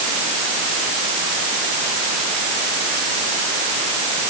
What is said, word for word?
(no speech)